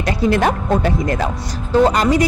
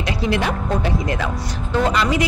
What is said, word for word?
এটা কিনে দাও ওটা কিনে দাও। তো আমি